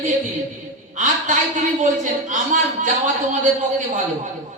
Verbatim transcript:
आज ताई তিনি বলছেন আমার যাওয়া তোমাদের পক্ষে ভালো।